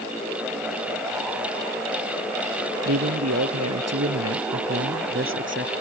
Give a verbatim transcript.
Leaving the alternative to the moment, okay, just accept